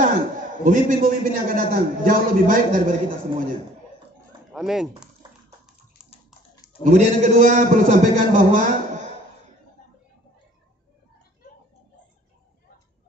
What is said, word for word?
Pemimpin-pemimpin yang akan datang jauh lebih baik daripada kita semuanya. Amin. Kemudian yang kedua, perlu sampaikan bahwa